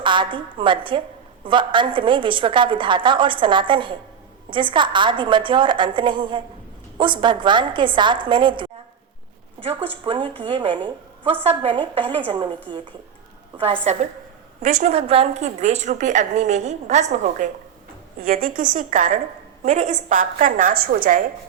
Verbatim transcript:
आदि, मध्य व अंत में विश्व का विधाता और सनातन है, जिसका आदि मध्य और अंत नहीं है, उस भगवान के साथ मैंने जो कुछ पुण्य किए मैंने, वो सब मैंने पहले जन्म में किए थे। वह सब विष्णु भगवान की द्वेष रूपी अग्नि में ही भस्म हो गए। यदि किसी कारण मेरे इस पाप का नाश हो जाए